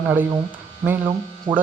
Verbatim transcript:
அடையும். மேலும் உடல்